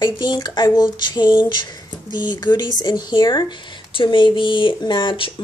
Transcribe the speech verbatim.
I think I will change the goodies in here to maybe match